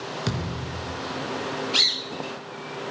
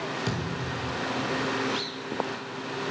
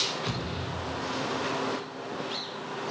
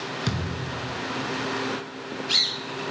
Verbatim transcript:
(no speech)